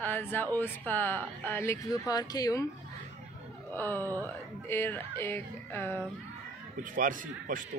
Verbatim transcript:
زه اوس په لیک ویو پارک کې یم. ډېر فارسی پښتو